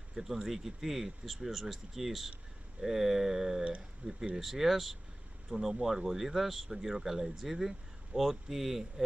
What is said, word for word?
και τον διοικητή της πυροσβεστικής ε, υπηρεσίας του νομού Αργολίδας, τον κύριο Καλαϊτζίδη, ότι